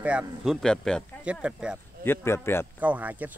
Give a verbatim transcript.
แปดศูนย์แปดแปดเจ็ดแปดแปดเจ็ดแปดแปดเก้าห้าเจ็ด